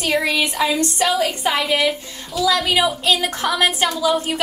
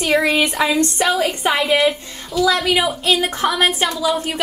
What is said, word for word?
series. I'm so excited. Let me know in the comments down below if you guys